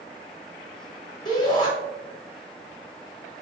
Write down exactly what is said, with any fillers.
(no speech)